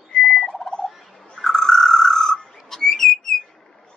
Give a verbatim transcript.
(no speech)